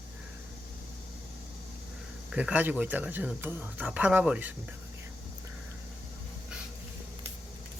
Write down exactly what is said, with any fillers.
그래 가지고 있다가 저는 또 다 팔아버렸습니다. 그게.